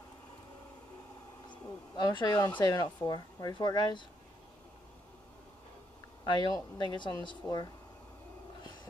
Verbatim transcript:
I'm gonna show you what I'm saving up for. Ready for it, guys? I don't think it's on this floor.